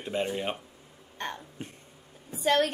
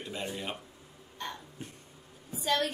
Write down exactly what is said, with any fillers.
The battery out. Oh. So we